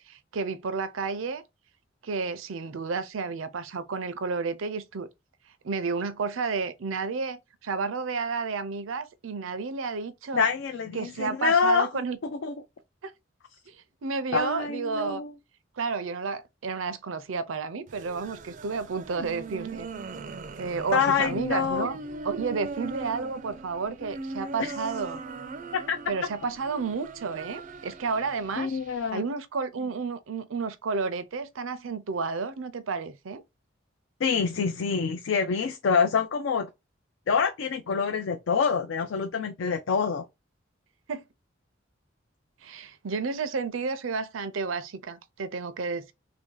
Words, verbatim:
que vi por la calle que sin duda se había pasado con el colorete y estu- me dio una cosa de nadie, o sea, va rodeada de amigas y nadie le ha dicho Nadie le que se dice, ha pasado con el... no. Me dio, Ay, digo, no. claro, yo no la, era una desconocida para mí, pero vamos, que estuve a punto de decirle, eh, o a sus Ay, amigas, no. ¿no? Oye, decirle algo, por favor, que se ha pasado. Pero se ha pasado mucho, ¿eh? Es que ahora además hay unos, col- un- un- un- unos coloretes tan acentuados, ¿no te parece? Sí, sí, sí, sí he visto. Son como, ahora tienen colores de todo, de absolutamente de todo. Yo en ese sentido soy bastante básica, te tengo que decir.